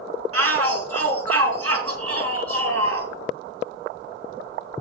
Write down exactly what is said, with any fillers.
Ow! Ow! Ow! Ow! Ow! Ow!